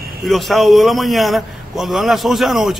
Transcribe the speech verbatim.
Y los sábados de la mañana, cuando dan las once de la noche,